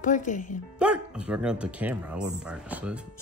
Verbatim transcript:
Bark at him. Bark! I was barking at the camera. I wouldn't bark. So